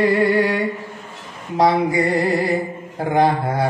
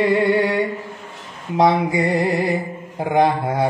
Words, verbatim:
mangge rahat